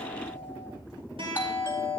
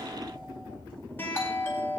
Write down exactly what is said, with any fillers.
(no speech)